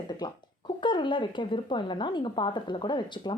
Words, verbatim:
சேர்த்துக்கலாம். குக்கரில் வைக்க விருப்பம் இல்லைன்னா நீங்கள் பாத்திரத்தில் கூட வச்சுக்கலாம்.